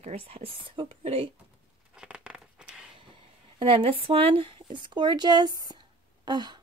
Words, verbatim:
That is so pretty. And then this one is gorgeous. Oh,